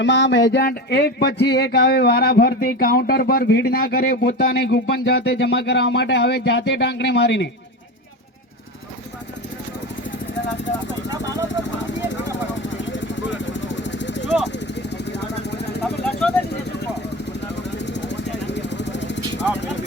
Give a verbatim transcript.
તમામ એજન્ટ એક પછી એક આવે વારાફરતી કાઉન્ટર પર ભીડ ના કરે, પોતાની કૂપન જાતે જમા કરવા માટે આવે, જાતે ટાંકણી મારીને.